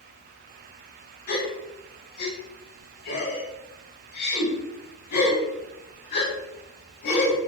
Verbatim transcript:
(no speech)